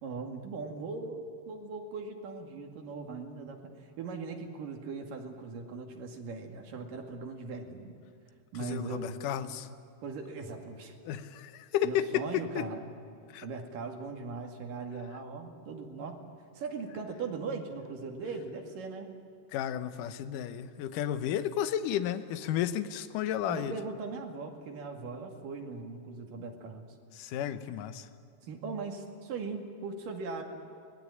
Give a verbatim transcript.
Ó, muito bom. Vou, vou, vou cogitar um dia, tô novo ainda. Dá pra... Eu imaginei que, cru- que eu ia fazer um cruzeiro quando eu tivesse velho. Achava que era programa de velho. Cruzeiro Mas do Roberto eu. Carlos? Cruzeiro, exatamente. Meu sonho, cara. Roberto Carlos, bom demais. Chegaria lá, ó, todo. Ó. Será que ele canta toda noite no cruzeiro dele? Deve ser, né? Cara, não faço ideia. Eu quero ver ele conseguir, né? Esse mês tem que descongelar Vou ele. perguntar à minha avó, porque minha avó ela foi no, no cruzeiro do Roberto Carlos. Sério, que massa. Sim, oh, mas isso aí, curte sua viagem.